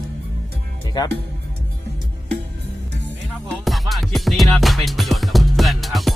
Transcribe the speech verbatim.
นี่ครับนี่ครับผมหวังว่าคลิปนี้นะครับจะเป็นประโยชน์กับเพื่อนๆนะครับ